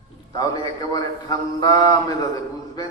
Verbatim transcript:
তাহলে একেবারে ঠান্ডা মেজাজে বুঝবেন